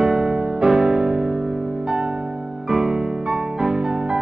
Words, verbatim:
(no speech)